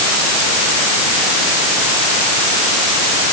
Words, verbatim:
(no speech)